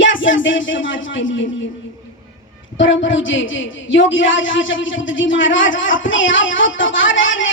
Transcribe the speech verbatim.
क्या संदेश समाज के लिए। परम पूज्य योगी राज श्री शक्तिपुत्र जी महाराज अपने आप को तपा रहे हैं।